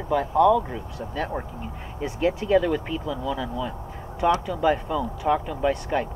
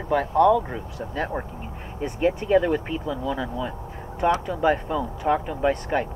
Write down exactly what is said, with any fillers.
by all groups of networking is get together with people in one-on-one. Talk to them by phone, talk to them by Skype.